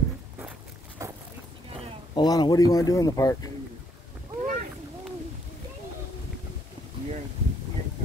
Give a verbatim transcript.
Alana, what do you want to do in the park?